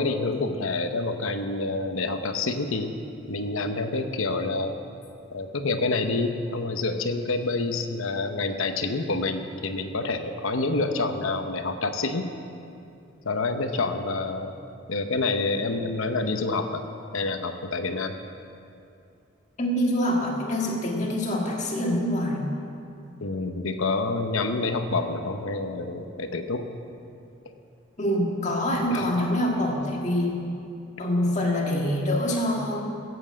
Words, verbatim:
định hướng cụ thể cho một ngành để học thạc sĩ thì mình làm theo cái kiểu là tốt nghiệp cái này đi, xong rồi dựa trên cái base là ngành tài chính của mình thì mình có thể có những lựa chọn nào để học thạc sĩ. Sau đó em sẽ chọn và cái này em nói là đi du học hay là học tại Việt Nam? Em đi du học ạ, em đang dự tính là đi du học thạc sĩ ở nước ngoài. Ừ, thì có nhắm đến học bổng không hay là phải tự túc? Ừ, có ạ, có nhắm đến học bổng tại vì ờ, một phần là để đỡ cho